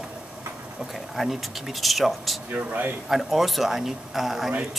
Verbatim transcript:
Okay, I need to keep it short. You're right. And also, I need uh, I right. need